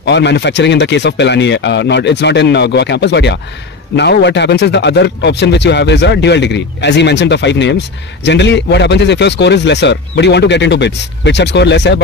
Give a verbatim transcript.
or manufacturing in the case of Pilani. Uh, not it's not in uh, Goa campus, but yeah. Now what happens is the other option which you have is a dual degree. As he mentioned the five names. Generally what happens is if your score is lesser but you want to get into B I T S. B I T S score less hai,